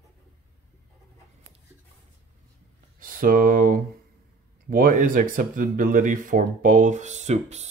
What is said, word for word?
So what is acceptability for both soups?